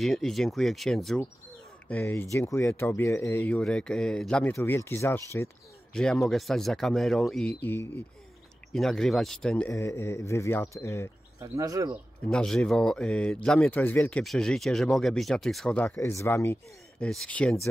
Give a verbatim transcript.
Dziękuję księdzu, dziękuję Tobie, Jurek. Dla mnie to wielki zaszczyt, że ja mogę stać za kamerą i, i, i nagrywać ten wywiad tak na żywo. na żywo. Dla mnie to jest wielkie przeżycie, że mogę być na tych schodach z Wami, z księdzem.